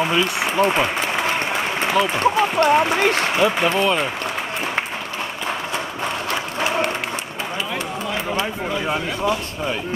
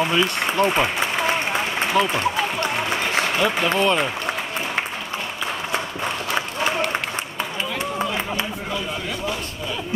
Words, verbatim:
Andries, lopen. Lopen. Kom op, Andries. Hup, naar voren. Ja, niet wat.